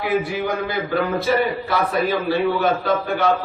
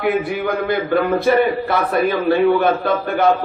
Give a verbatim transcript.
के जीवन में ब्रह्मचर्य का संयम नहीं होगा तब तक आप